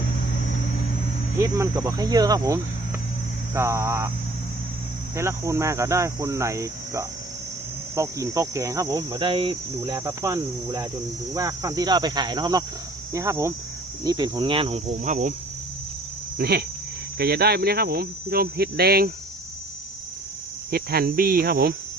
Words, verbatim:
เฮ็ดมันก็บอกให้เยอะครับผมก็แต่ละคนมาก็ได้คนไหนก็ปอกกินปอกแกงครับผมมาได้ดูแลปั๊บปั้นดูแลจนถึงว่าขั้นที่ได้ไปขายนะครับเนาะนี่ครับผมนี่เป็นผลงานของผมครับผมนี่ก็จะได้ไปเนี่ยครับผมผู้ชมเห็ดแดงเห็ดแทนบี้ครับผม